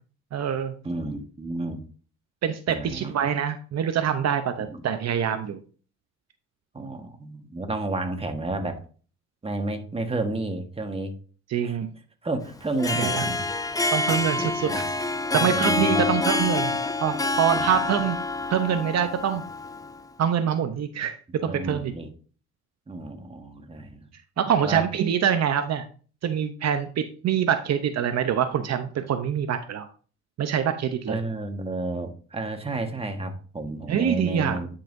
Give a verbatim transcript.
เอออืมอืมเป็นสเต็ปที่คิดไว้นะไม่รู้จะทำได้ป่ะแต่แต่พยายามอยู่อ๋อก็ต้องวางแผนไว้ว่าแบบไม่ไม่ไม่เพิ่มหนี้ช่วงนี้จริงเพิ่มเพิ่มเงินต้องเพิ่มเงินสุดๆจะไม่เพิ่มหนี้ก็ต้องเพิ่มเงินพอพอถ้าเพิ่มเพิ่มเงินไม่ได้ก็ต้องเอาเงินมาหมุนอีกก็ต้องเพิ่มไปเพิ่มอีกอีกอ๋อได้แล้วของคุณแชก็ มป์ปีนี้จะยังไงครับเนี่ยจะมีแผนปิดหนี้บัตรเครดิตอะไรไหมหรือว่าคุณแชมป์เป็นคนไม่มีบัตรอยู่แล้วไม่ใช้บัตรเครดิตเออเลยเออเออใช่ใช่ครับผมผมเฮ้ยไม่ไม่ดีอ่ะไม่